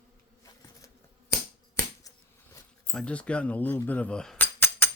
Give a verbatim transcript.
I just gotten a little bit of a